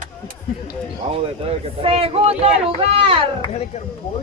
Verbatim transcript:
Segundo lugar.